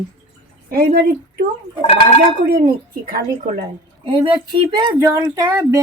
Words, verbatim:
এইবার একটু ভাজা করে নিচ্ছি খালি কড়াই। এইবার চিপে জলটা